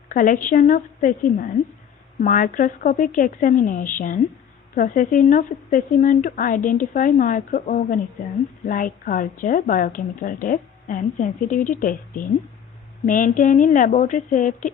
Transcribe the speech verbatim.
collection of specimens, microscopic examination, processing of specimen to identify microorganisms like culture, biochemical tests, and sensitivity testing, maintaining laboratory safety